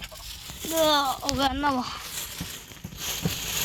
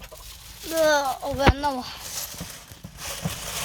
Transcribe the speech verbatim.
왜 안 나와?